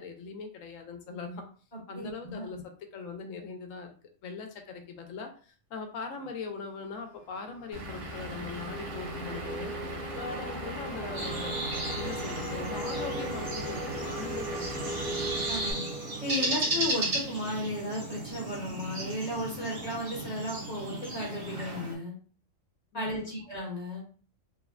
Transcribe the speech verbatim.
எதுலயுமே கிடையாதுன்னு சொல்லலாம். அந்த அளவுக்கு அப்டிங்களா? அதுல சத்துக்கள் வந்து நிறைந்து தான் இருக்கு. வெள்ள சர்க்கரைக்கு பதிலா அ பாரம்பரிய உணவுனா, அப்ப பாரம்பரிய பொருட்கள நம்ம நாடி போகும்பொழுது, அ நமக்கு வந்து அந்த என்ன சொல்றது? அந்த ஆரோக்கியம் அப்படிங்கிறது தானாவே கிடைக்கும். கண்டிப்பா. இது எல்லாத்துக்குமே ஒத்துக்குமா? இல்ல ஏதாவது பிரச்சனை பண்ணுமா? இல்ல ஒரு சிலருக்குலாம் வந்து சிலர்லாம் இப்போ ஒத்துக்காது அப்படிங்கிறாங்க. ம். அலர்ஜிங்கிறாங்க.